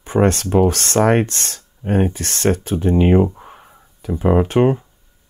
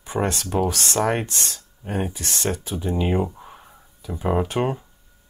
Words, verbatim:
Press both sides and it is set to the new temperature.